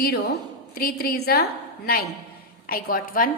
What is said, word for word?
zero, three threes are nine. I got one